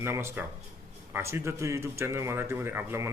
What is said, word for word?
नमस्कार, Ashish Datta YouTube channel मराठीमध्ये आपलं